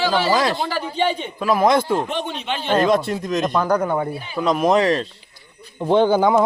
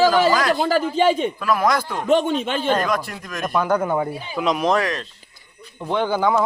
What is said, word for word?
মহেশ কোনটা দিতে আইছে তোর নাম মহেশ তো বগুনি বাড়ি যাও এবার চিনতে পেরেছি পান্ডা দেনা বাড়ি তোর নাম মহেশ বইয়ের নাম